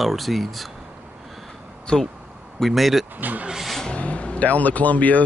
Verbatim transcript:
Our seeds. So we made it down the Columbia